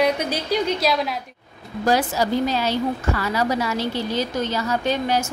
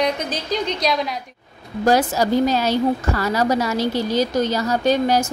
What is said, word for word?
तो देखती हूँ कि क्या बनाती हूँ। बस अभी मैं आई हूँ खाना बनाने के लिए। तो यहाँ पे मैं